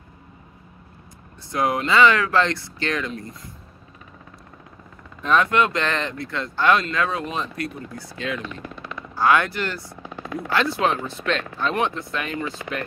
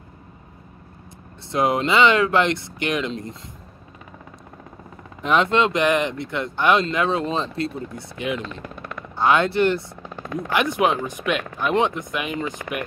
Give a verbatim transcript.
So now everybody's scared of me. And I feel bad because I would never want people to be scared of me. I just, I just want respect. I want the same respect